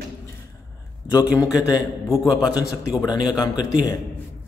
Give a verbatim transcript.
जो कि मुख्यतः भूख व पाचन शक्ति को बढ़ाने का काम करती है।